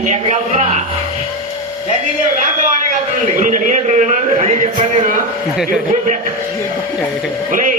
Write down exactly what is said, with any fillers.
ఎక్కగలరా వ్యాపారం చెప్పాను